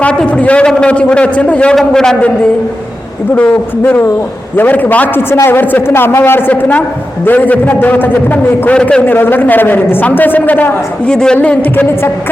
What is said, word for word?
కాబట్టి ఇప్పుడు యోగంలోకి కూడా వచ్చిండ్రు. యోగం కూడా అందింది. ఇప్పుడు మీరు ఎవరికి వాక్ ఇచ్చినా, ఎవరు చెప్పినా, అమ్మవారు చెప్పినా, దేవి చెప్పినా, దేవత చెప్పినా మీ కోరిక ఇన్ని రోజులకు నెరవేరింది. సంతోషం కదా. ఇది వెళ్ళి ఇంటికి వెళ్ళి చక్క